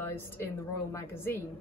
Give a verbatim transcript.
in the Royal magazine.